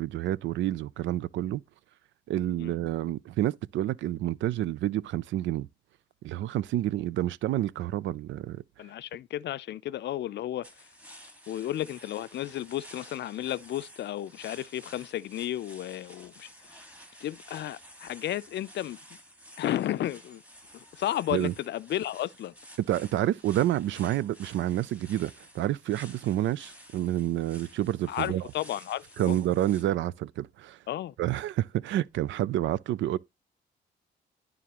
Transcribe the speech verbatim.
فيديوهات وريلز والكلام ده كله. ال- في ناس بتقول لك المونتاج الفيديو ب خمسين جنيه، اللي هو خمسين جنيه ده مش تمن الكهرباء ال- انا عشان كده عشان كده اه واللي هو ويقول لك انت لو هتنزل بوست مثلا هعمل لك بوست او مش عارف ايه بخمسة جنيه و- ومش تبقى حاجات انت م- صعبة انك تتقبلها اصلا. انت انت عارف، وده مع مش معايا ب- مش مع الناس الجديده. انت عارف في حد اسمه منعش من اليوتيوبرز الفظاع، عارفه طبعا عارفه اه اسكندراني زي العسل كده. اه كان حد بعت له بيقول